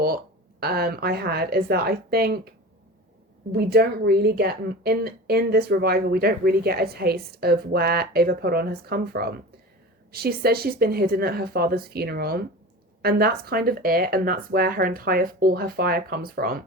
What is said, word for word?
thought um, I had is that I think we don't really get, in in this revival, we don't really get a taste of where Eva Peron has come from. She says she's been hidden at her father's funeral, and that's kind of it, and that's where her entire, all her fire comes from.